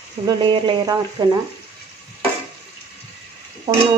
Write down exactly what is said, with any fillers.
இவ்வளோ லேயர் லேயராக இருக்குன்னு ஒன்று